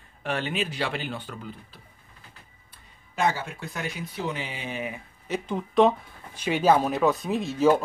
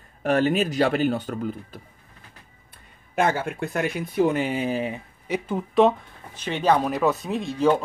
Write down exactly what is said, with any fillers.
uh, l'energia per il nostro Bluetooth. Raga, per questa recensione è tutto, ci vediamo nei prossimi video.